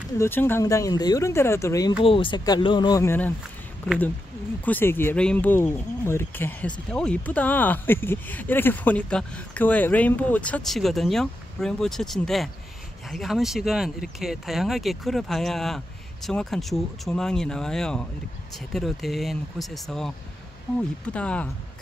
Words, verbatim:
노천 강당인데 이런 데라도 레인보우 색깔 넣어 놓으면은 그래도 구색이 레인보우 뭐 이렇게 했을 때 어 이쁘다. 이렇게 보니까 교회 레인보우 처치거든요. 레인보우 처치인데 야, 이게 한 번씩은 이렇게 다양하게 걸어봐야 정확한 조, 조망이 나와요. 이렇게 제대로 된 곳에서 어 이쁘다.